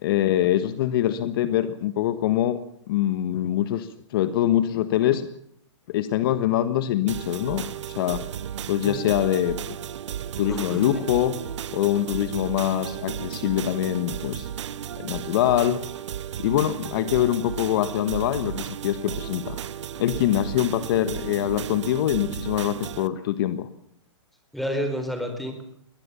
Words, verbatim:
eh, es bastante interesante ver un poco cómo mmm, muchos, sobre todo muchos hoteles, están concentrándose en nichos, ¿no? O sea, pues ya sea de turismo de lujo o un turismo más accesible también, pues natural. Y bueno, hay que ver un poco hacia dónde va y los desafíos que presenta. Elkin, ha sido un placer eh, hablar contigo y muchísimas gracias por tu tiempo. Gracias, Gonzalo, a ti.